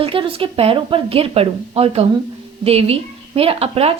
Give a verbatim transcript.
चलकर उसके पैरों पर गिर पड़ूं और कहूं, देवी, मेरा अपराध